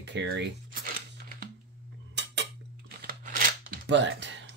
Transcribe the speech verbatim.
carry. But